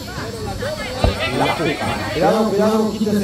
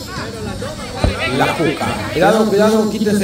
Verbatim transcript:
La juca. Cuidado, cuidado, quítese.